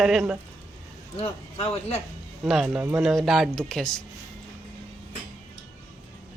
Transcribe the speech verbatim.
અરે ના સાવ એટલે ના ના મને દાઢ દુખે છે.